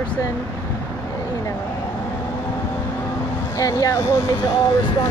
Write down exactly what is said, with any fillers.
person, you know, and yeah, hold me to all responsibility.